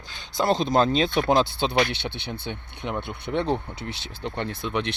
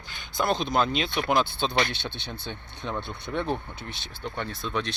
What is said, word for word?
Samochód ma nieco ponad sto dwadzieścia tysięcy kilometrów przebiegu, oczywiście jest dokładnie sto dwadzieścia